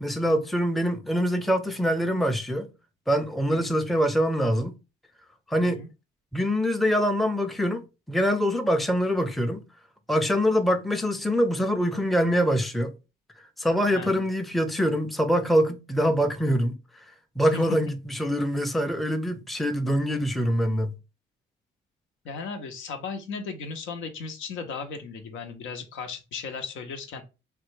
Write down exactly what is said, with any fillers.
Mesela atıyorum benim önümüzdeki hafta finallerim başlıyor. Ben onlara çalışmaya başlamam lazım. Hani gündüz de yalandan bakıyorum. Genelde oturup akşamları bakıyorum. Akşamları da bakmaya çalıştığımda bu sefer uykum gelmeye başlıyor. Sabah yaparım Hmm. deyip yatıyorum. Sabah kalkıp bir daha bakmıyorum. Bakmadan gitmiş oluyorum vesaire. Öyle bir şeydi, döngüye düşüyorum ben de. Yani abi sabah yine de günün sonunda ikimiz için de daha verimli gibi. Hani birazcık karşıt bir şeyler söylüyoruz